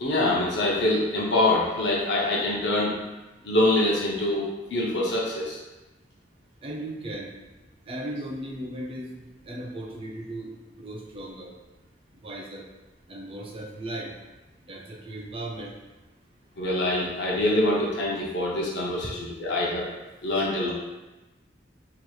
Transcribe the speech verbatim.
Yeah, I mean, so I feel empowered. Like I, I can turn loneliness into fuel for success. And you can. Every lonely moment is an opportunity to grow stronger, wiser, and more self reliant. That's a true empowerment. Well, I, I really want to thank you for this conversation today. I have learned a lot.